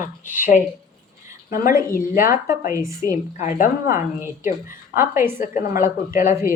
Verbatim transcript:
പക്ഷേ നമ്മൾ ഇല്ലാത്ത പൈസയും കടം വാങ്ങിയിട്ടും ആ പൈസക്ക് നമ്മളെ കുട്ടികളെ ഫീ